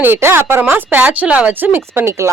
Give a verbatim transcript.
பண்ணிட்டு அப்புறமா ஸ்பேச்சுலா வச்சு மிக்ஸ் பண்ணிக்கலாம்.